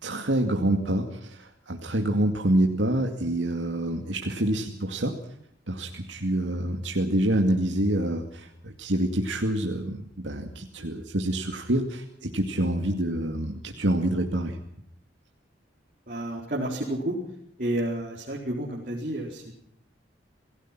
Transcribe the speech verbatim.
très grand pas, un très grand premier pas et heu et je te félicite pour ça parce que tu, heu, tu as déjà analysé, heu, qu'il y avait quelque chose, heu, bah, qui te faisait souffrir et que tu as envie de, que tu as envie de réparer. Bah, en tout cas, merci beaucoup et heu, c'est vrai que bon, comme tu as dit, heu, c'est